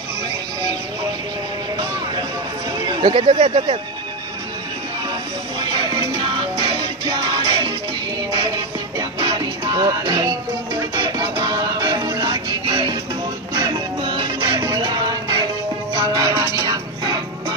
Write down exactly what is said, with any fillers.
Joget, joget, joget. Oh, ini.